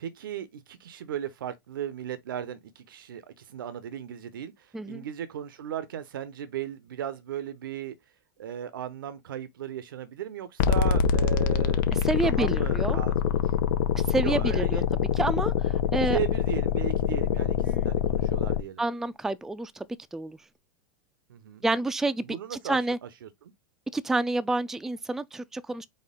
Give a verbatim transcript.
Peki, iki kişi, böyle, farklı milletlerden iki kişi, ikisinin de ana dili İngilizce değil, Hı hı. İngilizce konuşurlarken sence bel biraz, böyle, bir, eee, anlam kayıpları yaşanabilir mi yoksa, eee, Seviye zaman mı belirliyor. lazım olur? Seviye Yo, belirliyor tabii ki ama, eee C bir diyelim, B iki diyelim, yani, ikisini de, hani, konuşuyorlar diyelim. Anlam kaybı olur, tabii ki de olur. Hı hı. Yani, bu şey gibi Bunu iki nasıl aşı tane aşıyorsun? iki tane yabancı insanın Türkçe konuş